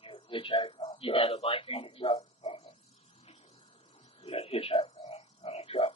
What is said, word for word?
You had a bike or anything? We had a hitchhiker on a truck.